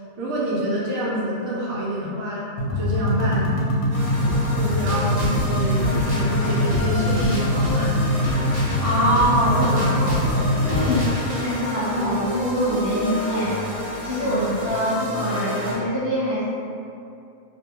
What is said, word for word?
如果你觉得这样子更好一点的话，就这样办，就不要就是觉得这件事情有多难。哦，嗯，很同意你的意见。其实我觉得，呃，这边还